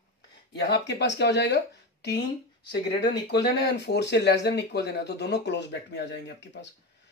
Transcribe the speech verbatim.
यहाँ आपके पास क्या हो जाएगा, तीन से ग्रेटर देन इक्वल देना है एंड फोर से लेस देन इक्वल देना है, तो दोनों क्लोज ब्रैकेट में आ जाएंगे आपके पास।